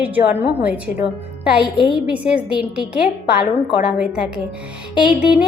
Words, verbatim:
জন্ম হয়েছিল, তাই এই বিশেষ দিনটিকে পালন করা হয়ে থাকে। এই দিনে